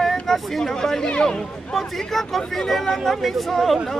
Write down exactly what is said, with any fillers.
Nga sina balio, botika kofilela nga misona.